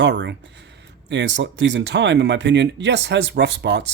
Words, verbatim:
Haru. And Season Time, in my opinion, yes, has rough spots,